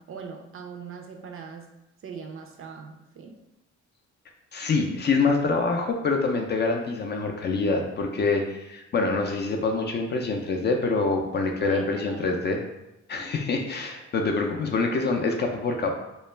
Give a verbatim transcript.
o bueno, aún más separadas sería más trabajo, ¿sí? Sí, sí es más trabajo, pero también te garantiza mejor calidad, porque, bueno, no sé si sepas mucho de impresión tres D, pero ponle que la Sí, impresión tres D, no te preocupes, ponle que son, es capa por capa.